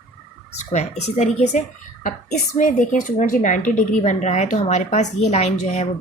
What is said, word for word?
Square. इसी तरीके से अब इसमें देखें स्टूडेंट जी नाइन्टी डिग्री बन रहा है, तो हमारे पास ये लाइन जो है वो